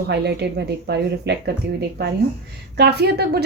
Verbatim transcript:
Highlighted मैं देख पा रही हूँ, रिफ्लेक्ट करती हुई देख पा रही हूँ। काफ़ी हद तक मुझे